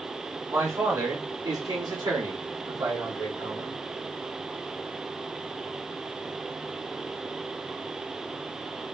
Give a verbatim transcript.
My father is King's attorney, replied Andre calmly.